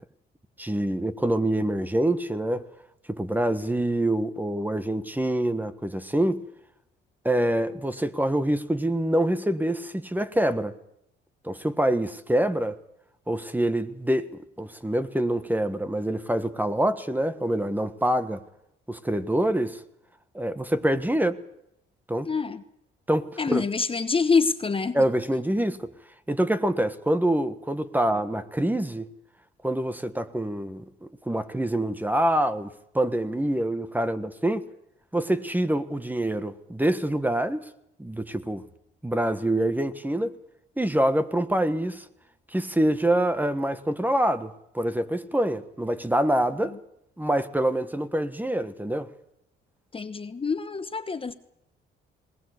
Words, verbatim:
de economia emergente, né? Tipo Brasil ou Argentina, coisa assim, é, você corre o risco de não receber se tiver quebra. Então, se o país quebra, ou se ele, de, ou se, mesmo que ele não quebra, mas ele faz o calote, né? Ou melhor, não paga os credores, é, você perde dinheiro. Então, É, então, é, mas é investimento de risco, né? é um investimento de risco. Então, o que acontece? Quando, quando está na crise, quando você está com, com uma crise mundial, pandemia e o caramba assim, você tira o dinheiro desses lugares, do tipo Brasil e Argentina, e joga para um país que seja é, mais controlado. Por exemplo, a Espanha. Não vai te dar nada, mas pelo menos você não perde dinheiro, entendeu? Entendi. Não, não sabia das.